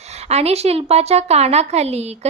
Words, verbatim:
आणि शिल्पाच्या कानाखाली